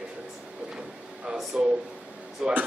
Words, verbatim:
Okay. Uh, so, so I'm